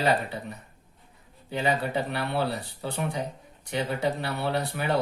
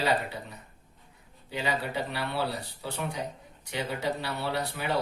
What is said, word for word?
પહેલા ઘટકના પહેલા ઘટકના મોલન્સ. તો શું થાય? જે ઘટકના મોલન્સ મેળવો